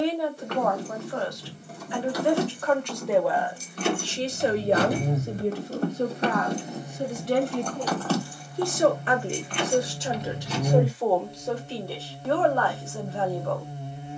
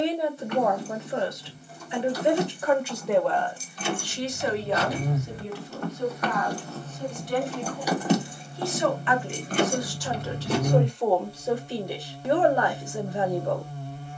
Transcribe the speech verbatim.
Jane at the barn went first, and a village countess they were. She's so young, so beautiful, so proud, so disdainfully cold. He's so ugly, so stunted, so deformed, so fiendish. Your life is invaluable.